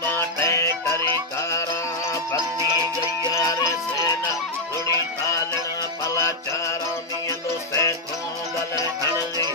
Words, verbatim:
माटे करी तारा बंदी गैया रे सेना रुड़ी तालना पला चारा मियंदो सैकों गले हणजी